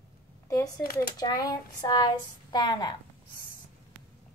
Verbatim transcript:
This is a giant-sized Thanos.